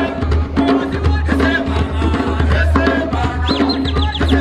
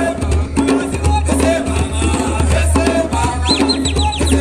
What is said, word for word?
(no speech)